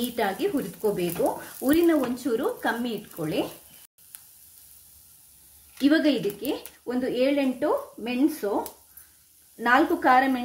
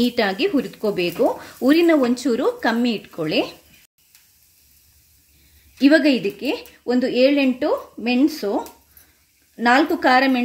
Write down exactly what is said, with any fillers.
ನೀಟಾಗಿ ಹುರಿದ್ಕೋಬೇಕು. ಉರಿನ ಒಂಚೂರು ಕಮ್ಮಿ ಇಟ್ಕೊಳ್ಳಿ. ಇವಾಗ ಇದಕ್ಕೆ ಒಂದು ಏಳೆಂಟು ಮೆಣಸು, ನಾಲ್ಕು ಖಾರ ಮೆಣಸು